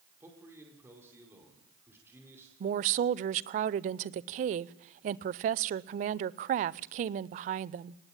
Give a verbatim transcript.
More soldiers crowded into the cave, and Professor Commander Kraft came in behind them.